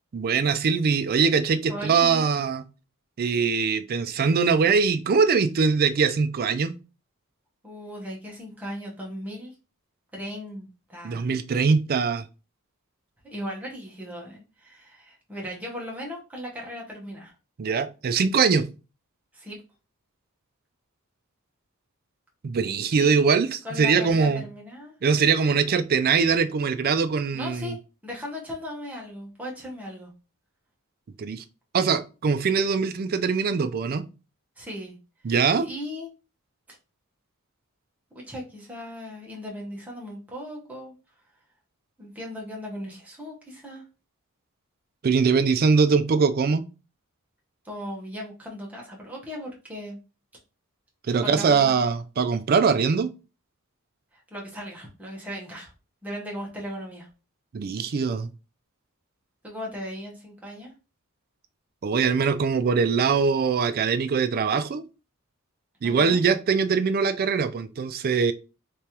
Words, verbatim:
Buena, Silvi. Oye, ¿cachai que Oli, estaba eh, pensando una weá y cómo te has visto de aquí a cinco años? uh, de aquí a cinco años, dos mil treinta. Dos mil treinta. Igual brígido, eh. Mira, yo por lo menos con la carrera terminada. ¿Ya? ¿En cinco años? Sí, Brígido igual. con la Sería carrera como. terminada. Eso sería como no echarte nada y dar como el grado No, sí, con. dejando echándome algo. Puedo echarme algo. Brí- O sea, como fines de dos mil treinta terminando, po, ¿no? Sí. ¿Ya? Y, pucha, quizás independizándome un poco, viendo qué onda con el Jesús, quizás. Pero independizándote un poco, ¿cómo? O ya buscando casa propia, porque ¿Pero por casa ahora para comprar o arriendo? lo que salga, lo que se venga. Depende cómo esté la economía. Brígido. ¿Tú cómo te veías en cinco años? O voy al menos como por el lado académico de trabajo. Igual ¿Ya? ya este año terminó la carrera, pues entonces.